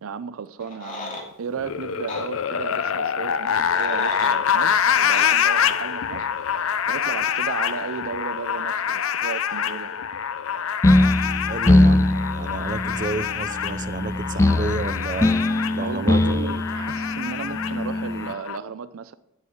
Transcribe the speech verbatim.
يا عم خلصانة يا عم، ايه رأيك نبدأ الأول كده نسأل شوية أسئلة يخلص ونطلع بعد كده على أي دولة برا مصر؟ رأيك في الموضوع ده؟ حلو يا عم. يعني أماكن زي إيه في مصر مثلا؟ أماكن ساحلية ولا الأهرامات ولا إيه؟ إن أنا ممكن أروح ال- الأهرامات مثلا.